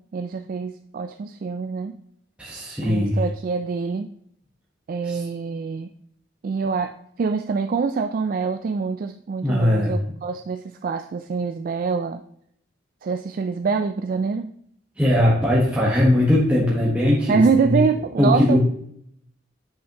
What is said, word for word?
Ele já fez ótimos filmes, né? Ainda Estou Sim. Aqui é dele. É, E eu, a- filmes também com o Selton Mello tem muitos muito Ah, bons. Eu é. gosto desses clássicos, assim, Lisbela. Você já assistiu Lisbela e o Prisioneiro? É, rapaz, faz muito tempo, né? Bem antigo, Faz muito assim. tempo. O que Nossa, do.